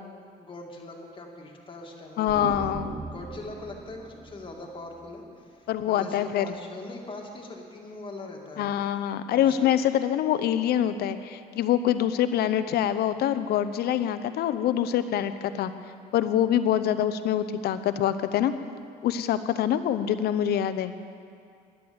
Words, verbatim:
Godzilla को क्या पीटता है उस टाइम पे, हाँ। गॉडजिला को लगता है वो सबसे ज़्यादा पावरफुल है, पर वो और आता जैसे है वो फिर। पाँच नहीं पाँच नहीं सॉरी तीन मुँह वाला रहता है। हाँ हाँ, अरे उसमें ऐसा तो रहता है ना, वो एलियन होता है कि वो कोई दूसरे प्लेनेट से आया हुआ होता है, और गॉडजिला यहाँ का था और वो दूसरे प्लेनेट का था। पर वो भी बहुत ज्यादा उसमें वो थी ताकत वाकत, है ना, उस हिसाब का था ना वो, जितना मुझे याद है।